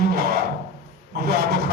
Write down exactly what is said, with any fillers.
Semua juga atas